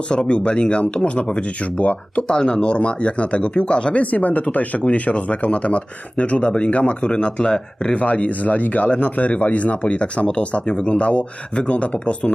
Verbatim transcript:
co robił Bellingham, to można powiedzieć już była totalna norma jak na tego piłkarza, więc nie będę tutaj szczególnie się rozwlekał na temat Jude'a Bellinghama, który na tle rywali z La Liga, ale na tle rywali z Napoli tak samo to ostatnio wyglądało. Wygląda po prostu